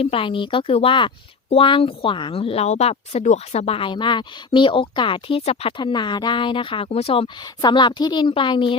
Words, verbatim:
แปลงนี้ก็คือว่ากว้างขวางแล้วแบบสะดวกสบายมากมีโอกาสที่จะพัฒนาได้นะคะคุณผู้ชมสำหรับที่ดินแปลงนี้